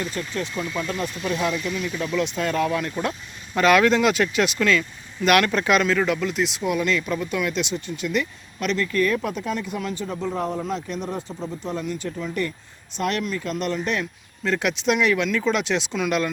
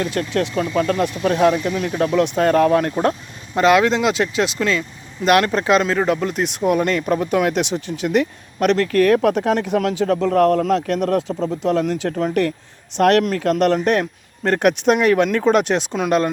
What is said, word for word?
మీరు చెక్ చేసుకోండి. పంట నష్టపరిహారం కింద మీకు డబ్బులు వస్తాయా రావా అని కూడా మరి ఆ విధంగా చెక్ చేసుకుని దాని ప్రకారం మీరు డబ్బులు తీసుకోవాలని ప్రభుత్వం అయితే సూచించింది. మరి మీకు ఏ పథకానికి సంబంధించి డబ్బులు రావాలన్నా కేంద్ర రాష్ట్ర ప్రభుత్వాలు అందించేటువంటి సాయం మీకు అందాలంటే మీరు ఖచ్చితంగా ఇవన్నీ కూడా చేసుకుని ఉండాలండి.